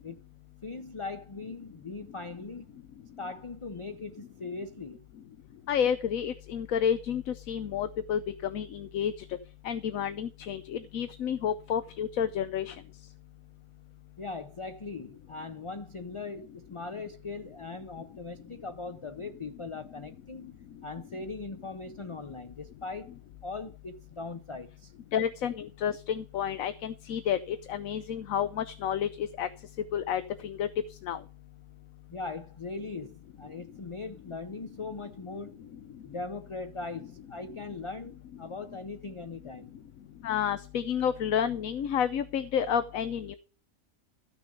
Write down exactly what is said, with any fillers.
It feels like we we finally starting to make it seriously. I agree. It's encouraging to see more people becoming engaged and demanding change. It gives me hope for future generations. Yeah, exactly. And one similar smaller scale, I am optimistic about the way people are connecting and sharing information online, despite all its downsides. That's an interesting point. I can see that. It's amazing how much knowledge is accessible at the fingertips now. Yeah, it really is, and it's made learning so much more democratized. I can learn about anything anytime. Uh, speaking of learning, have you picked up any new